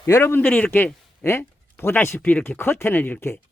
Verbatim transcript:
여러분들이 이렇게 예? 보다시피 이렇게 커튼을 이렇게